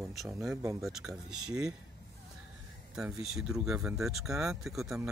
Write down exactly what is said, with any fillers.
Włączony, bombeczka wisi. Tam wisi druga wędeczka, tylko tam na